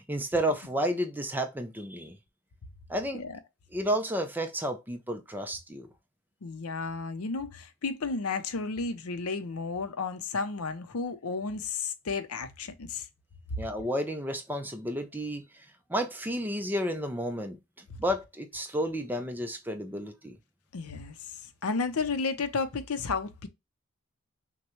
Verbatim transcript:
instead of why did this happen to me. I think Yeah. it also affects how people trust you. Yeah, you know, people naturally rely more on someone who owns their actions. Yeah, avoiding responsibility might feel easier in the moment, but it slowly damages credibility. Yes. Another related topic is how